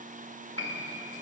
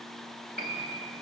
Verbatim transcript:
(no speech)